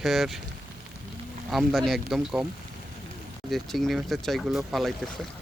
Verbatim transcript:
মাছের আমদানি একদম কম, যে চিংড়ি মাছের চাইগুলো ফালাইতেছে।